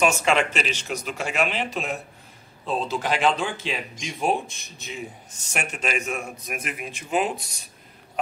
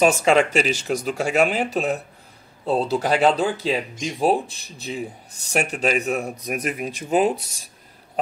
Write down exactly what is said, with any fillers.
são as características do carregamento, né? Ou do carregador, que é bivolt, de cento e dez a duzentos e vinte volts.